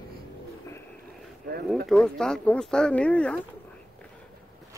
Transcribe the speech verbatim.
Não estou, está, não está nem já.